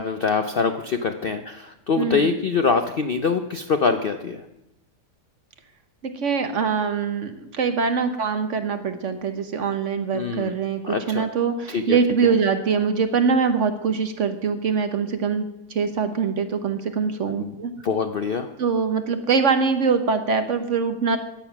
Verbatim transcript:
मिलता है, आप सारा कुछ ये करते हैं। तो बताइए हुँ। कि जो रात की नींद है वो किस प्रकार की आती है? देखिए अम, कई बार ना काम करना पड़ जाता है, जैसे ऑनलाइन वर्क कर रहे हैं हुँ, कुछ है अच्छा। ना, तो ठीक है, लेट ठीक भी है। हो जाती है मुझे, पर ना मैं बहुत कोशिश करती हूँ कि मैं कम से कम छह सात घंटे तो कम से कम सोऊँ, है ना? बहुत बढ़िया। तो मतलब कई बार नहीं भी हो पाता है, पर फिर उठना